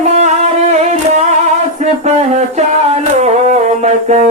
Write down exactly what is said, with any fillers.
हमारे लाश पहचानो मत।